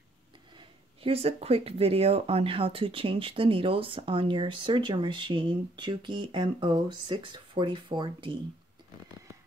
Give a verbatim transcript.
Here's a quick video on how to change the needles on your serger machine, Juki M O six forty-four D.